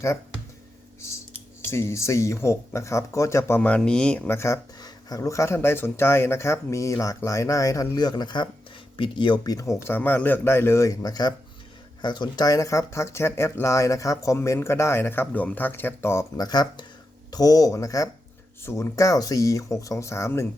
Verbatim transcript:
ครับสี่ สี่ หกนะครับก็จะประมาณนี้นะครับหากลูกค้าท่านใดสนใจนะครับมีหลากหลายหน้าให้ท่านเลือกนะครับปิดเอี่ยวปิดหกสามารถเลือกได้เลยนะครับหากสนใจนะครับทักแชทแอดไลน์นะครับคอมเมนต์ก็ได้นะครับเดี๋ยวผมทักแชทตอบนะครับโทรนะครับศูนย์ เก้า สี่ หก สอง สาม หนึ่ง